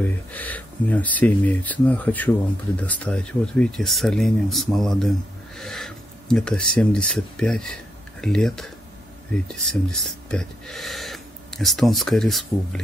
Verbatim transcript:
У меня все имеются, но я хочу вам предоставить. Вот видите, с оленем, с молодым. Это семьдесят пять лет. Видите, семьдесят пять. Эстонская республика.